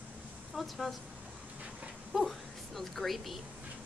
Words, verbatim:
Oh, it smells, ooh, it smells grapey.